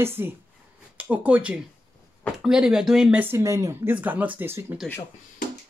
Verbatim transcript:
See, Okoji, where they were doing messy menu. This groundnut they sweet me to shop.